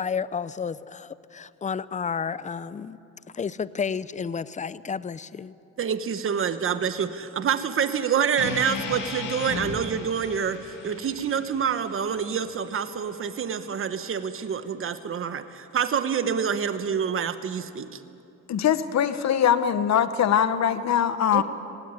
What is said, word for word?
Flyer also is up on our um, Facebook page and website. God bless you. Thank you so much. God bless you. Apostle Francina, go ahead and announce what you're doing. I know you're doing your, your teaching on tomorrow, but I want to yield to Apostle Francina for her to share what she want, what God's put on her heart. Apostle, over you, and then we're going to head over to your room right after you speak. Just briefly, I'm in North Carolina right now. Um,